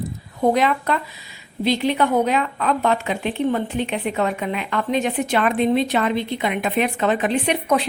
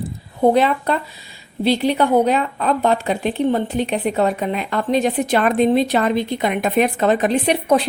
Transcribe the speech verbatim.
हो गया आपका, वीकली का हो गया। अब बात करते हैं कि मंथली कैसे कवर करना है। आपने जैसे चार दिन में चार वीक की करंट अफेयर्स कवर कर ली सिर्फ क्वेश्चन